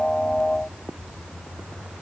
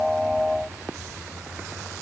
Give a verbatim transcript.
(no speech)